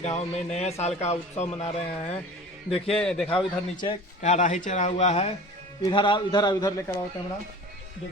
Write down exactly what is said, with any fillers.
गांव में नए साल का उत्सव मना रहे हैं। देखिए दिखाओ इधर नीचे कढ़ाई चढ़ा हुआ है। इधर आओ इधर आओ इधर लेकर आओ कैमरा।